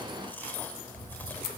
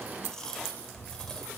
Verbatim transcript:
(no speech)